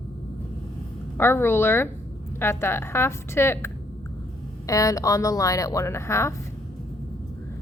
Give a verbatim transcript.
our ruler at that half tick and on the line at one and a half.